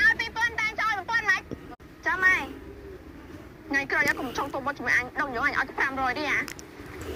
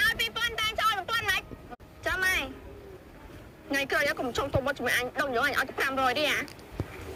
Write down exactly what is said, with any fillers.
ai bị phân đang cho ai phân này cho mày ngày kia nhá cùng trong tôi một chúng anh đông nhớ anh ở tập làm rồi đi à